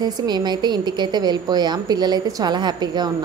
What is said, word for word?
మేమైతే ఇంటికైతే వెళ్ళిపోయాం. పిల్లలైతే చాలా హ్యాపీగా ఉన్నారు.